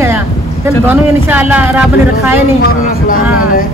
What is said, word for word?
फिर दोनों इंशाल्लाह रब ने रखाए नहीं।